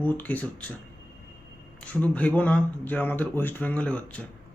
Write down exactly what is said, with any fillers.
বহুত কেস হচ্ছে। শুধু ভেবো না যে আমাদের ওয়েস্ট বেঙ্গলে হচ্ছে,